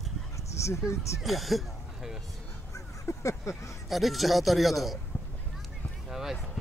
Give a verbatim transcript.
じゅういちやんな。あ、レクチャーハートありがとう。やばいっすね。